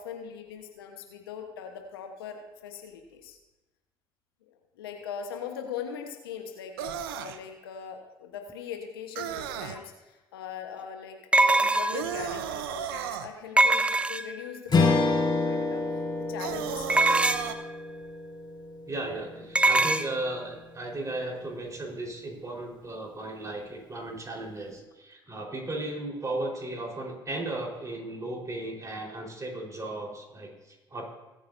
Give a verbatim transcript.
often live in slums without uh, the proper facilities. Like uh, some of the government schemes, like uh, like uh, the free education programs, uh, uh, like uh, employment guarantee programs, are helping to reduce the poverty and uh, the challenges faced. Yeah, yeah. I think uh, I think I have to mention this important uh, point like employment challenges. Uh, people in poverty often end up in low pay and unstable jobs like